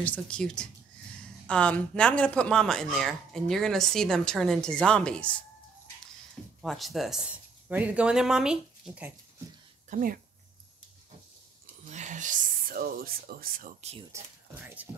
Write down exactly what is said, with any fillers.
They're so cute. Um, now I'm going to put Mama in there, and you're going to see them turn into zombies. Watch this. Ready to go in there, Mommy? Okay. Come here. They're so, so, so cute. All right.